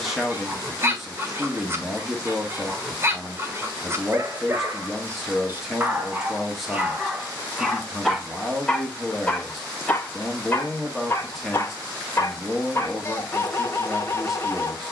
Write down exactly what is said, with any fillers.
shouting, producing truly magical effect upon a bloodthirsty youngster of ten or twelve summers. He becomes wildly hilarious, gamboling about the tent and rolling over and kicking out his heels.